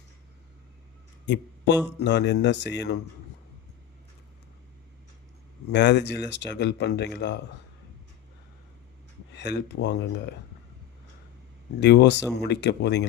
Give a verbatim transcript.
இப்போ நான் என்ன செய்யணும்? மேரேஜில் ஸ்ட்ரகிள் பண்ணுறீங்களா? ஹெல்ப் வாங்குங்க. டிவோர்ஸை முடிக்க போகிறீங்களா?